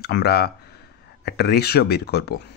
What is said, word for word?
আমরা একটা রেশিও বের করব।